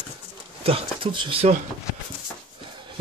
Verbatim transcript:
Так, тут же все